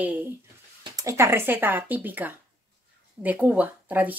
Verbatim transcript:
esta receta típica de Cuba, tradicional.